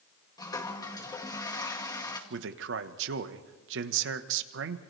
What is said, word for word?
With a cry of joy, Genseric sprang